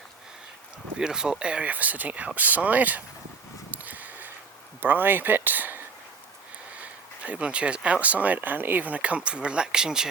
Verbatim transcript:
Beautiful area for sitting outside. Braai pit. Table and chairs outside, and even a comfy relaxing chair